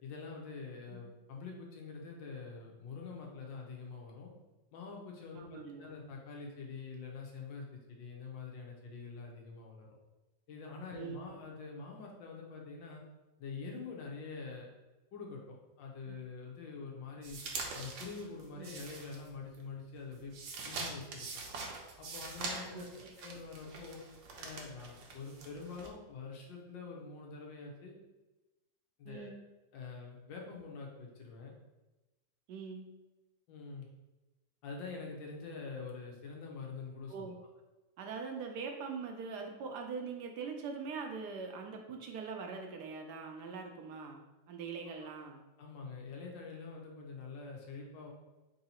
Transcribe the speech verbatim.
இதெல்லாம் வந்து பப்ளிக் பூச்சிங்கிறது இந்த முருங்க மரத்தில தான் அதிகமா வரும். மாவு பூச்சி வந்து பார்த்தீங்கன்னா, அந்த தக்காளி செடி இல்லன்னா செம்பருத்தி செடி இந்த மாதிரியான செடிகள்லாம் அதிகமா வளரும். இது ஆனா மா அது மாமரத்தில வந்து பார்த்தீங்கன்னா, இந்த எறும்பு நெறைய கூடு கட்டும். அது வந்து ஒரு மாரி அந்த குருவி கூடு மாரி இலைகளெல்லாம் மடிச்சு, மடிச்சு அத அப்படியே கும்பா வச்சிருக்கும். அப்போ அந்த மாரி வரப்போ அ நான் ஒரு பெரும்பாலும் வருஷத்துல ஒரு மூணு தடவையாச்சு இந்த ம். அ வேப்ப புண்ணாக்கு வச்சுருவேன். ம். ம். அதுதான் எனக்கு தெரிஞ்ச ஒரு சிறந்த மருந்துன்னு கூட ஓ! சொல்லலாம். அதாவது அந்த வேப்பம் அது அது போ அது நீங்க தெளிச்சதுமே அது அந்த பூச்சிகள்லாம் வர்றது கிடையாதா? நல்லா இருக்குமா? அந்த ஆமா. இலைகள்லாம்? ஆமாங்க. இலை தழைலாம் வந்து கொஞ்சம் நல்லா செழிப்பா